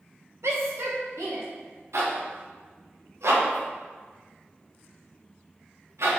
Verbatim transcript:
Mister Penis.